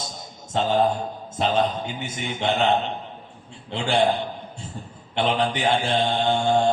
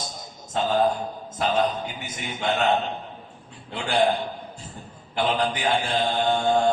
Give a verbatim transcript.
salah salah ini sih barang. Ya udah, kalau nanti ada